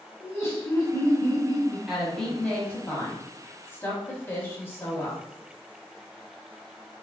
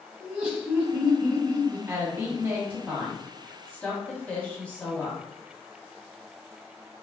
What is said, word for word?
Add a beaten egg to bind. Stuff the fish you sew up.